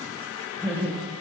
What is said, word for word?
(no speech)